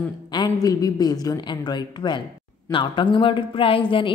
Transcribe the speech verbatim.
and will be based on Android twelve. Now talking about the price, then